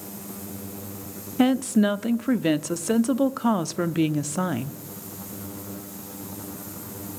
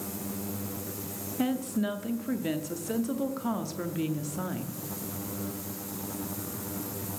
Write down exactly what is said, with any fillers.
Hence, nothing prevents a sensible cause from being assigned.